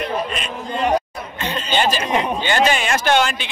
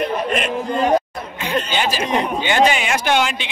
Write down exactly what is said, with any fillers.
ಎಷ್ಟು ಒಂದು ಟಿಕೆಟ್